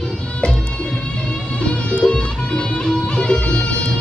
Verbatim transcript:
(no speech)